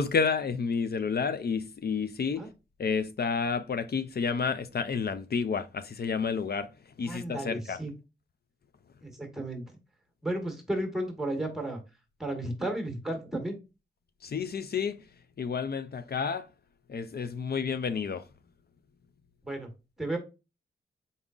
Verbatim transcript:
búsqueda en mi celular y, y sí, ¿Ah? está por aquí, se llama, está en La Antigua, así se llama el lugar, y sí está Ándale, cerca. sí, exactamente. Bueno, pues espero ir pronto por allá para, para visitarlo y visitarte también. Sí, sí, sí, igualmente acá es, es muy bienvenido. Bueno, te veo